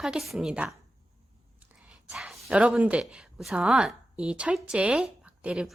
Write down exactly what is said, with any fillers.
하겠습니다. 자, 여러분들 우선 이 철제 막대를